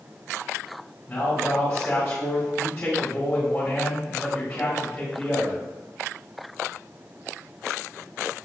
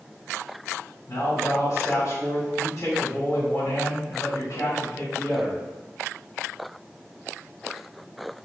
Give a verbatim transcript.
Now thou steps forth, you take the bowl in one hand, and let your captain take the other.